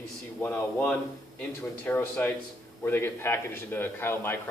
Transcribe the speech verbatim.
C one L one into enterocytes, where they get packaged into chylomicron